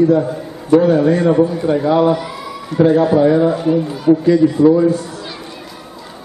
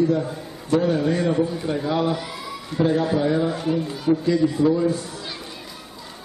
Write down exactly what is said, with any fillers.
Dona Helena, vamos entregá-la, entregar para ela um buquê de flores.